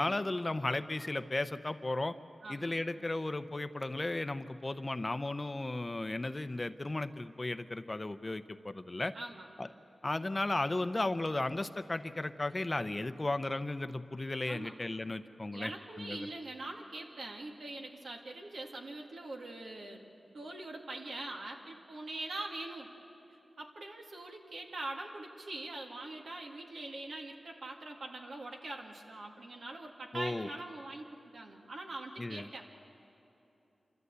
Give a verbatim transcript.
நாளடைவில நம்ம அலைபேசியில பேசத்தான் போறோம். ஆமா. இதில எடுக்கிற ஒரு புகைப்படங்களே நமக்கு போதுமான நாம ஒண்ணும் என்னது இந்த திருமணத்திற்கு போய் எடுக்கிறதுக்கு அத உபயோகிக்க போறதில்ல. ஆமா. அ அதனால அது வந்து அவங்களோட அந்தஸ்த காட்டிக்கிறதுக்காக, இல்ல அது எதுக்கு வாங்குறாங்கங்கிறது புரிதலே ஆமா. என்கிட்ட இல்லன்னு வச்சுக்கோங்களேன். எனக்குமே அந்த இது. இல்லங்க. நானும் கேட்பேன். இப்ப எனக்கு ச தெரிஞ்ச சமீபத்தில ஒரு தோழியோட பையன் ஆப்பிள் ஃபோனே தான் வேணும். அப்படின்னு சொல்லி கேட்டு அடம் புடிச்சு அத வாங்கிட்டான். வீட்ல இல்லைன்னா இருக்கிற பாத்திரம் பண்டங்கள்லாம் உடைக்க ஆரம்பிச்சுட்டான். அப்படிங்கிறனால ஒரு ஓ! கட்டாயத்தினால அவங்க வாங்கி குடுத்துட்டாங்க. ஆனா நான் அவன்ட்ட இது கேட்டேன்.